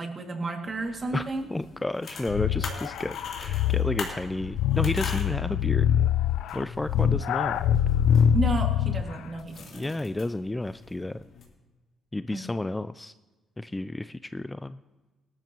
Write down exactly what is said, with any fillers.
like with a marker or something? Oh gosh, no, no, just just get get like a tiny. No, he doesn't even have a beard. Lord Farquaad does not. No, he doesn't. No, he doesn't. Yeah, he doesn't. You don't have to do that. You'd be someone else if you if you drew it on.